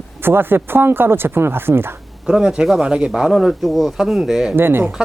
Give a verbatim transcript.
부가세 포함가로 제품을 받습니다. 그러면 제가 만약에 만 원을 주고 샀는데 네네. 보통